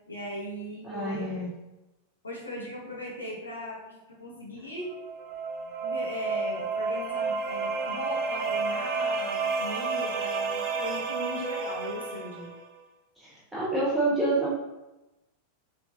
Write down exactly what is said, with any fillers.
E Ah, aí, é. hoje foi o dia que eu aproveitei para conseguir é, organizar é, roupa, treinar, comida. Foi, foi um dia legal. E o seu dia? Ah, o meu foi um dia